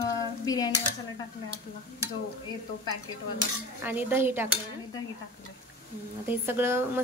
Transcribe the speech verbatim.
बिर्याणी मसाला टाकलाय आपला जो येतो पॅकेटवाला आणि दही टाकले आणि दही टाकले आता हे सगळं